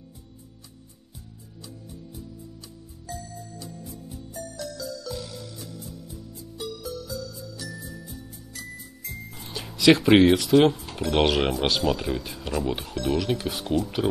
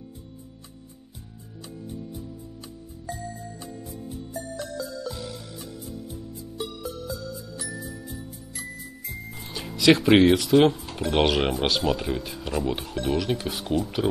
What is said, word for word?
Всех приветствую. Продолжаем рассматривать работы художников, скульпторов.